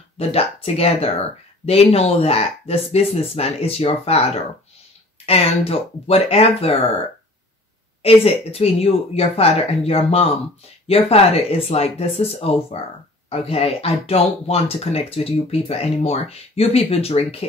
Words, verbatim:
the dot together, they know that this businessman is your father. And whatever is it between you, your father, and your mom, your father is like, this is over. Okay, I don't want to connect with you people anymore. You people drink